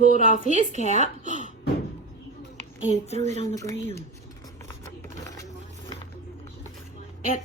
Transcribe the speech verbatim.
pulled off his cap and threw it on the ground.